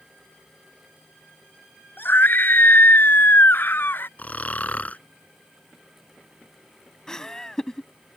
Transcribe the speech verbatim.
(no speech)